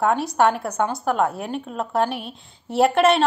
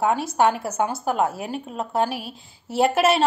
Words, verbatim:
కానీ స్థానిక సంస్థల ఎన్నికల్లో కానీ ఎక్కడైనా